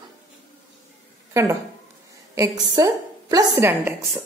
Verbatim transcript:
കണ്ടോ, X plus രണ്ട് X.